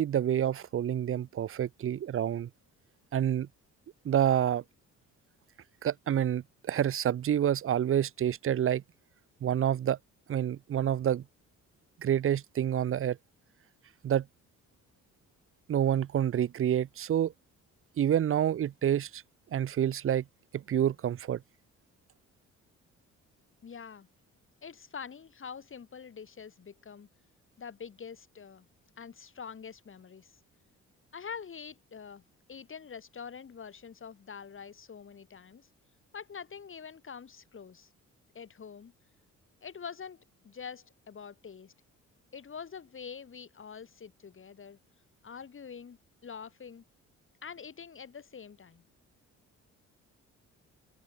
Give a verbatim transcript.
the way of rolling them perfectly round, and the c- I mean her sabji was always tasted like one of the I mean one of the greatest thing on the earth that no one can recreate. So even now it tastes and feels like a pure comfort. Yeah, it's funny how simple dishes become the biggest uh, and strongest memories. I have eat, uh, eaten restaurant versions of dal rice so many times, but nothing even comes close. At home, it wasn't just about taste, it was the way we all sit together, arguing, laughing, and eating at the same time.